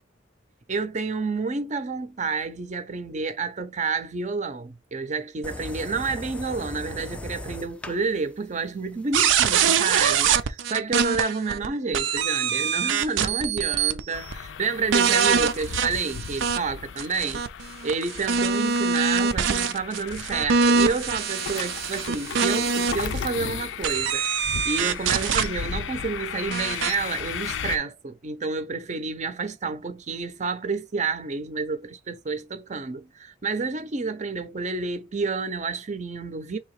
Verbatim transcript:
Eu tenho muita vontade de aprender a tocar violão. Eu já quis aprender. Não é bem violão, na verdade eu queria aprender o ukulele, porque eu acho muito bonitinho, sabe? Só que eu não levo o menor jeito, Jander. Não, não adianta. Lembra desse amigo que eu te falei, que ele toca também? Ele tentou me ensinar, mas não estava dando certo. E eu sou uma pessoa, tipo assim, se eu, se eu tô fazendo uma coisa e eu começo a fazer, eu não consigo me sair bem nela, eu me estresso. Então eu preferi me afastar um pouquinho e só apreciar mesmo as outras pessoas tocando. Mas eu já quis aprender o ukulele, piano, eu acho lindo,